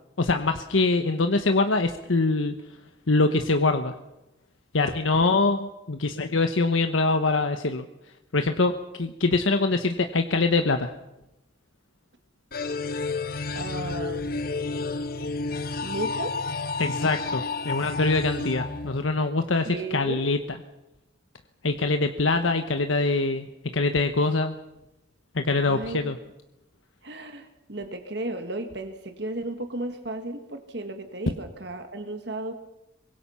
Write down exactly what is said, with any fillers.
O sea, más que en dónde se guarda, es lo que se guarda. Ya, si no, quizás yo he sido muy enredado para decirlo. Por ejemplo, ¿qué, qué te suena con decirte hay caleta de plata? ¿Mucho? Exacto, es un adverbio de cantidad. Nosotros nos gusta decir caleta. Hay caleta de plata, hay caleta de, hay caleta de cosas, hay caleta de objetos. No te creo, ¿no? Y pensé que iba a ser un poco más fácil porque lo que te digo, acá han usado